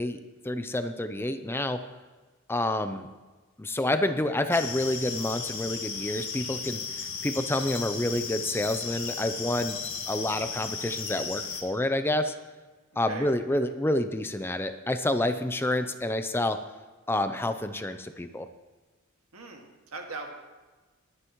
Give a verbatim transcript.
eight, thirty-seven, thirty-eight now. Um, so I've been doing, I've had really good months and really good years. People can, people tell me I'm a really good salesman. I've won a lot of competitions at work for it, I guess. I'm okay. really, really, really decent at it. I sell life insurance and I sell um, health insurance to people. Hmm. Now,